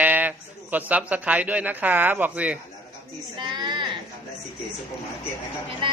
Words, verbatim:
ร์กดซับสไครบ์ด้วยนะคะบอกสิ